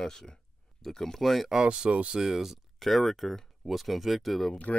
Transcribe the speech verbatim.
The complaint also says Carricker was convicted of grand